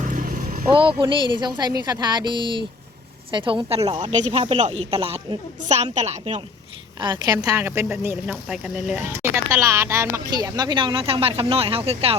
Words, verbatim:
โอ้ผู้นี่นี่สงสัยมีคาถาดีใส่ธงตลอดได้สิพาไปหล่ออีกตลาดซ้ำตลาดพี่น้องแคมทางก็เป็นแบบนี้พี่น้องไปกันเรื่อยๆกันตลาดอ่านมักเขียบเนาะพี่น้องเนาะทางบ้านคำน้อยเฮาคือเก่า